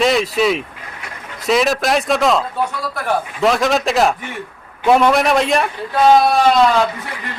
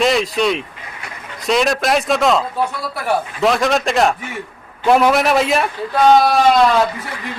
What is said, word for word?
সেই সেই সেইটার প্রাইস কত? দশ হাজার টাকা। দশ হাজার টাকা কম হবে না ভাইয়া? এটা বিশেষ